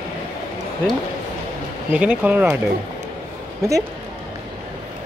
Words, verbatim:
Then make any color ada. Betul?